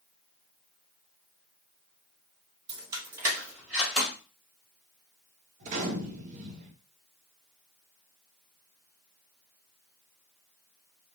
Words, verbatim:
(no speech)